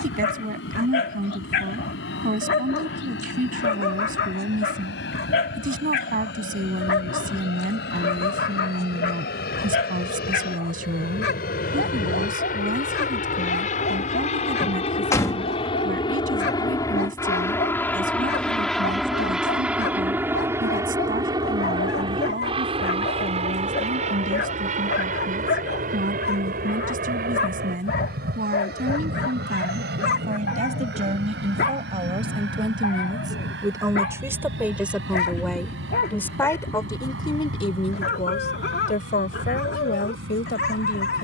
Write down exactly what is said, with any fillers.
Tickets were unaccounted for, corresponding to the three travelers who were missing. It is not hard to say whether you see a man away from on the road, his clothes as well as your own, who he was, whence he had gone, and how he had met his end, were each as great a mystery as we had acknowledged to the three people who had started along on the healthy flight from Dresden in those broken heartbeats, not the Manchester businessmen who are returning from town, for it does the journey in four hours and twenty minutes, with only three stoppages upon the way. In spite of the inclement evening it was, therefore fairly well filled upon the occasion.